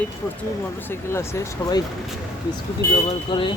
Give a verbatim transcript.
প্রচুর মোটরসাইকেল আছে, সবাই স্কুটি ব্যবহার করে।